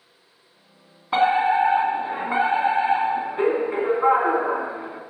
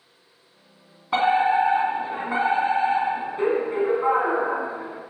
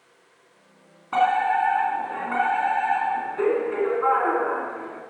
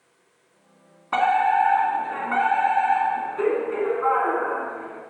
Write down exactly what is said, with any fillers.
(no speech)